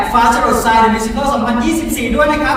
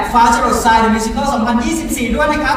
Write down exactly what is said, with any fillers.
ฟ้าจรดทราย The Musical สองพันยี่สิบสี่ด้วยนะครับ